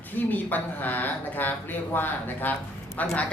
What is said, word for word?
ที่มีปัญหานะครับเรียกว่านะครับปัญหา